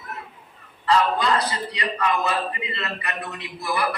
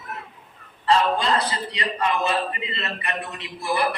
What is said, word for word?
Awak, setiap awak ke di dalam kandungan ibu awak